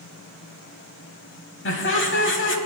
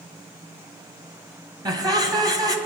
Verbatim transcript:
(no speech)